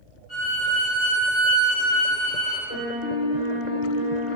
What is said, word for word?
(no speech)